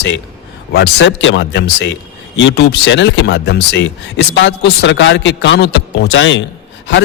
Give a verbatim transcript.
से, व्हाट्सएप के माध्यम से, यूट्यूब चैनल के माध्यम से इस बात को सरकार के कानों तक पहुंचाएं। हर